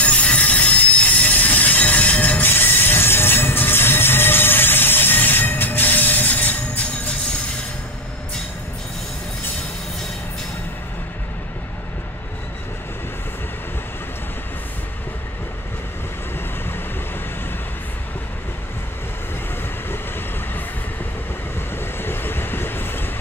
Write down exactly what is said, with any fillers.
(no speech)